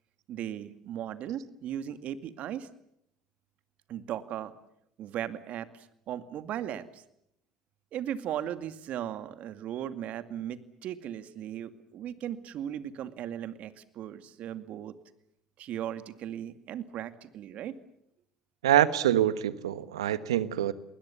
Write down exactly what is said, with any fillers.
They model using A P Is, Docker, web apps, or mobile apps. If we follow this uh, roadmap meticulously, we can truly become L L M experts, uh, both theoretically and practically, right? Absolutely, bro. I think uh,